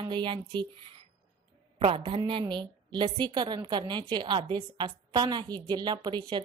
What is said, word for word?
यांची प्राधान्याने लसीकरण करण्याचे आदेश असतानाही जिल्हा परिषद